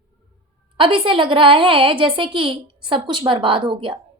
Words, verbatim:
अब इसे लग रहा है जैसे कि सब कुछ बर्बाद हो गया।